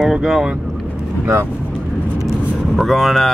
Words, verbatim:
Where we're going? No. We're going, uh,